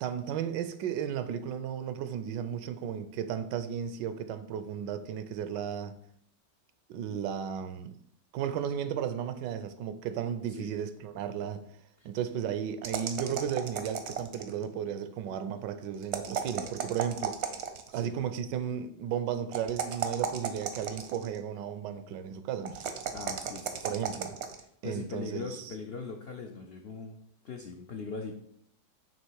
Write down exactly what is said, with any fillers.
Tam- también es que en la película no, no profundizan mucho en como en qué tanta ciencia o qué tan profunda tiene que ser la, la, como el conocimiento para hacer una máquina de esas, como qué tan difícil es Sí. clonarla. Entonces, pues ahí, ahí yo creo que se definiría qué tan peligrosa podría ser como arma para que se use en otros fines. Porque, por ejemplo, así como existen bombas nucleares, no hay la posibilidad de que alguien coja y haga una bomba nuclear en su casa, Ah, sí. por ejemplo. Pues sí, peligros, Entonces, peligros locales, no llegó, pues sí, un peligro así